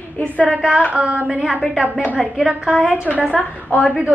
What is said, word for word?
इस तरह का आ, मैंने यहाँ पे टब में भर के रखा है छोटा सा, और भी दो